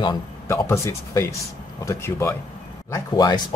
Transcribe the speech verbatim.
on the opposite face of the cuboid. Likewise,